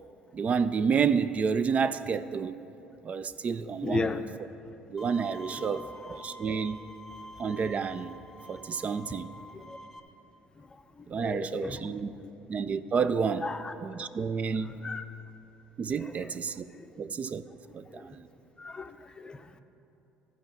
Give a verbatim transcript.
The one, the main, the original ticket though was still on Yeah. one point four. The one I reserved was showing one hundred forty something. The one I reserved was showing, then the third one was showing, is it thirty-six? thirty-six or thirty-four thousand?